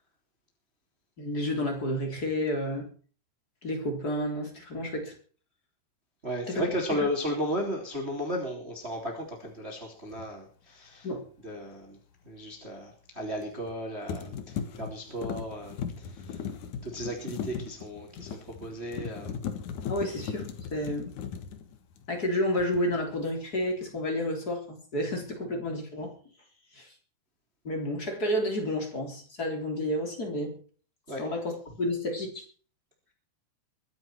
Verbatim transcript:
Les jeux dans la cour de récré, euh, les copains, non, c'était vraiment chouette. Ouais, T'as c'est fait un vrai que sur le, sur le moment même, sur le moment même, on, on s'en rend pas compte en fait de la chance qu'on a Non. de, de juste euh, aller à l'école, euh, faire du sport, euh, toutes ces activités qui sont, qui sont proposées. euh. Ah oui, c'est sûr. C'est- À quel jeu on va jouer dans la cour de récré, qu'est-ce qu'on va lire le soir, enfin, c'est- c'était complètement différent. Mais bon, chaque période a du bon, je pense. Ça a du bon vieillir aussi, mais c'est Ouais. en vacances un peu nostalgique.